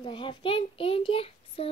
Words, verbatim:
I have done, and yeah, so